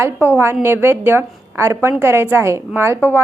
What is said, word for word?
मालपोहा नैवेद्य अर्पण करायचा आहे। मालपोहा